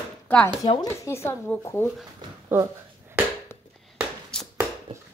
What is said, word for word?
Guys, yeah, I want to see something real cool. Look.